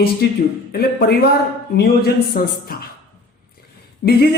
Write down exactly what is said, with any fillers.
Institute એટલે પરિવાર નિયોજન સંસ્થા. બીજી